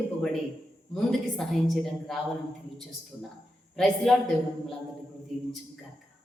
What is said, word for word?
ఇవ్వబడి ముందుకి సహాయం చేయడానికి రావాలని తెలియజేస్తున్నాను. Praise the lord. దేవుడు మిమ్మల్ని అందరినీ దీవించును గాక.